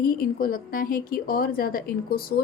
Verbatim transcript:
ही इनको लगता है कि और ज़्यादा इनको सोच